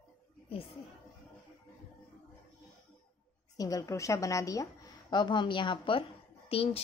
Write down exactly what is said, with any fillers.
ऐसे single crochet बना दिया। अब हम यहाँ पर तीन